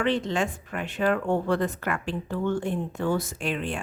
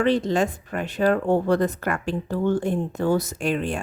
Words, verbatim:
very less pressure over the scraping tool in those areas.